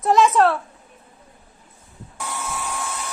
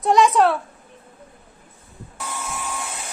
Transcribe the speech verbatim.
চলে এসো।